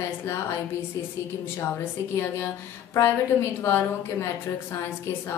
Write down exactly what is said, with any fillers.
फैसला आई B C सी की मुशावरत से किया गया। प्राइवेट उम्मीदवारों के मैट्रिक साइंस के साथ